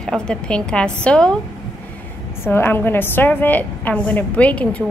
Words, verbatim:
of the pink castle. So I'm gonna serve it. I'm gonna break into